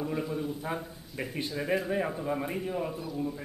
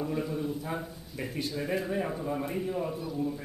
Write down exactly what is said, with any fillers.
A uno le puede gustar vestirse de verde, a otro de amarillo, a otro uno